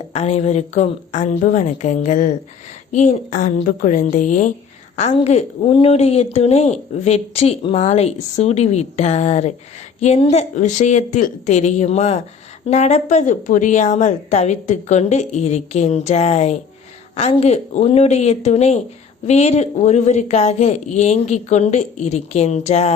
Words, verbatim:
அனைவருக்கும் அன்பு வணக்கங்கள். என் அன்பு குழந்தையே, அங்கு உன்னுடைய துணை வெற்றி மாலை சூடிவிட்டார். எந்த விஷயத்தில் தெரியுமா? நடப்பது புரியாமல் தவித்து கொண்டு இருக்கின்றாய். அங்கு உன்னுடைய துணை வேறு ஒருவருக்காக ஏங்கிக் கொண்டு இருக்கின்றார்.